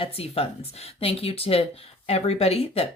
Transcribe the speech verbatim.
Etsy funds. Thank you to everybody that